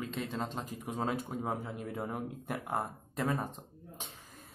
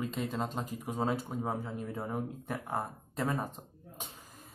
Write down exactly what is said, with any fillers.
Klikejte na tlačítko zvonečku, ať vám žádný video neunikne a jdeme na to.